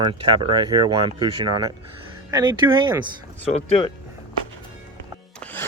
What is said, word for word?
and tap it right here while I'm pushing on it. I need two hands, so let's do it.